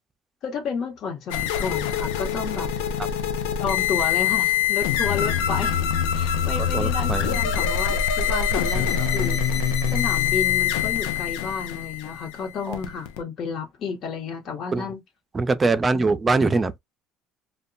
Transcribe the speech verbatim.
ก็ถ้าเป็นเมื่อก่อนสมัยก่อนน่ะค่ะ ก็ต้องแบบครับ จองตั๋วเลยค่ะ รถทัวร์ รถไฟ ไม่ ไม่ไดรถทัวร์้นรถังไฟ เครื่องค่ะ เพราะว่าที่บ้านตอนแรกก็คือสนามบินมันก็อยู่ไกลบ้าน อะไรอย่างเงี้ยค่ะ ก็ต้องอ๋อ หาคนไปรับอีก อะไรเงี้ย แต่ว่าคุณ นั่น คุณกระแตบ้านอยู่ บ้านอยู่ที่ไหน?